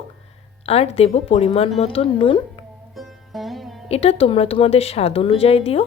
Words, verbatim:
আর দেব পরিমাণ মতো নুন। এটা তোমরা তোমাদের স্বাদ অনুযায়ী দিও।